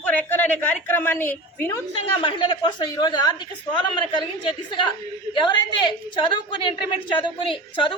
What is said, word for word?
రెక్కలనే కార్యక్రమాన్ని వినూత్నంగా మహిళల కోసం ఈరోజు ఆర్థిక స్వావలంబన కలిగించే దిశగా ఎవరైతే చదువుకుని ఇంటర్మీడియట్ చదువుకుని చదువు